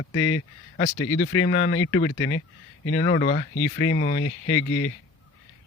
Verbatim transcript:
ಮತ್ತು ಅಷ್ಟೇ. ಇದು ಫ್ರೇಮ್ ನಾನು ಇಟ್ಟು ಬಿಡ್ತೇನೆ. ಇನ್ನು ನೋಡುವ ಈ ಫ್ರೇಮು ಹೇಗೆ